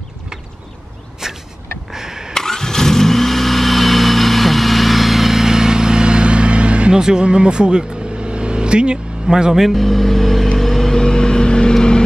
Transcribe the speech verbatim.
Não se ouve a mesma fuga que tinha, mais ou menos.